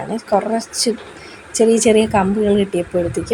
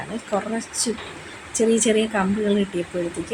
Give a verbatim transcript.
കുറച്ച് ചെറിയ ചെറിയ കമ്പുകൾ കിട്ടിയപ്പോഴത്തേക്ക്